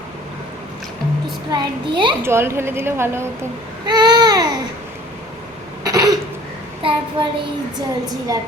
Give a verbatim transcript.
একটু স্প্রাইট দিয়ে জল ঢেলে দিলে ভালো হতো। হ্যাঁ, তারপরে এই জলজিরা